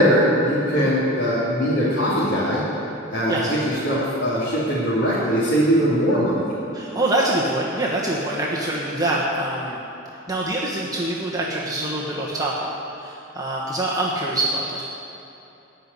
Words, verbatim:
There, you can, uh, meet a coffee guy, uh, Yes. get your stuff, uh, shipped in directly, save even more money. Oh, that's a good point. Yeah, that's a good point. I could certainly do that. Um, now, the other thing too, even with that trip, this is a little bit off topic, because I I'm curious about this.